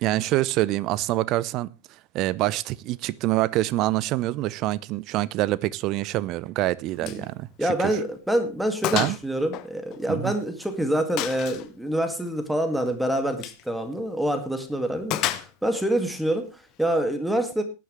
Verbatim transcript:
Yani şöyle söyleyeyim, aslına bakarsan e, baştaki ilk çıktığım ev arkadaşımla anlaşamıyordum da şu anki şu ankilerle pek sorun yaşamıyorum. Gayet iyiler yani. Ya ben Şükür. ben ben şöyle Sen? düşünüyorum. Ee, Hı Ya hı. ben çok iyi zaten e, üniversitede de falan da hani beraberdik devamlı. O arkadaşımla beraber. Ben şöyle düşünüyorum. Ya üniversite